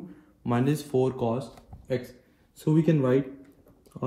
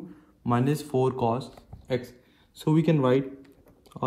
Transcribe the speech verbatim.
minus four cos x. So we can write